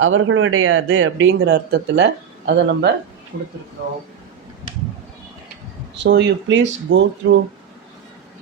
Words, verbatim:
அவர்களுடையது அப்படிங்கிற அர்த்தத்தில் அதை நம்ம கொடுத்துருக்குறோம். So you please go through